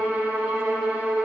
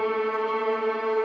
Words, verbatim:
(no speech)